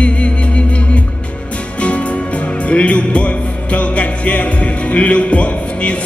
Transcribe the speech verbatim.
Любовь долготерпит, любовь не